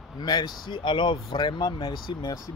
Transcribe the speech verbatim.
Merci, alors vraiment merci, merci.